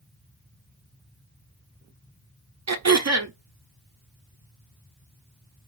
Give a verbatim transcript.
(no speech)